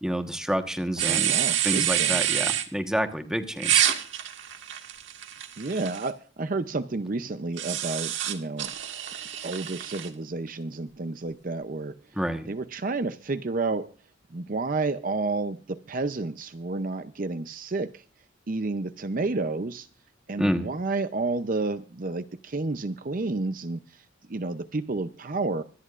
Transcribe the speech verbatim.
you know, destructions and Yeah, things big like that. change. Yeah, exactly. Big change. Yeah, I, I heard something recently about, you know, older civilizations and things like that where Right. they were trying to figure out why all the peasants were not getting sick eating the tomatoes and Mm. why all the, the like the kings and queens and you know the people of power